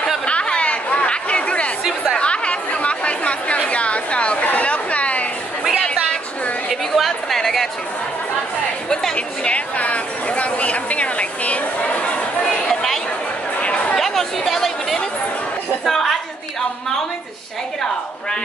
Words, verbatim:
I had, I can't do that. She was like, I had to do my face mascara, y'all, so it's a little plain. We got time. If you go out tonight, I got you. What time is it? Um, it's gonna be, I'm thinking around like ten. At night? Y'all gonna shoot that late with Dennis? So I just need a moment to shake it off, right?